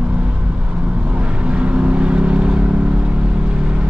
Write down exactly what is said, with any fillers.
(no speech)